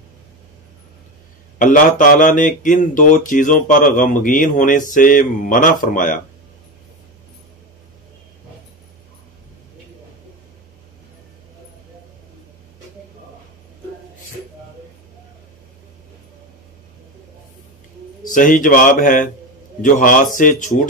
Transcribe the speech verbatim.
अल्लाह ताला ने किन दो चीजों पर गमगीन होने से मना फरमाया? सही जवाब है जो हाथ से छूट